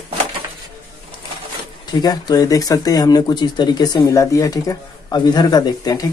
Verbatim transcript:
ठीक है। तो ये देख सकते हैं हमने कुछ इस तरीके से मिला दिया है। ठीक है, अब इधर का देखते हैं। ठीक